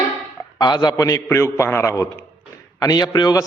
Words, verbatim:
आज आपण एक प्रयोग पाहणार आहोत आणि या प्रयोगासाठी